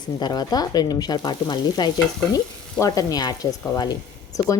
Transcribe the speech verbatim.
వేసిన తర్వాత రెండు నిమిషాల పాటు మళ్ళీ ఫ్రై చేసుకొని వాటర్ని యాడ్ చేసుకోవాలి. సో కొంచెం